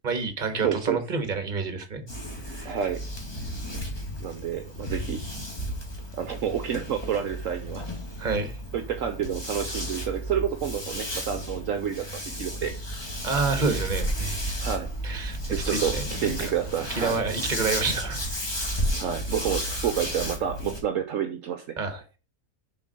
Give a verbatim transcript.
まあ、いい環境が整ってるみたいなイメージですね。はい。なんで、まあ、ぜひあの沖縄を来られる際には、はい、そういった観点でも楽しんでいただき、それこそ今度もね、またあのジャングリラとかできるので、ああ、そうですよね。はい。ぜひちょっと来てみてください。沖縄行きたくなりました。はい。僕も福岡行ったらまたもつ鍋食べに行きますね。あ